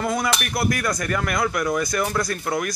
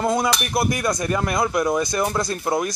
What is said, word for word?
una picotita sería mejor, pero ese hombre se improvisa.